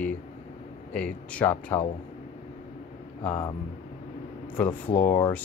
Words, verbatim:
a shop towel um, for the floor.